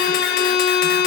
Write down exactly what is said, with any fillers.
(no speech)